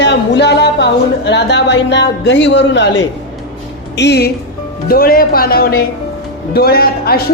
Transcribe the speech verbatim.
त्या मुलाला पाहून राधाबाईंना गहीवरून आले. ई डोळे पाणावणे, डोळ्यात अश्रू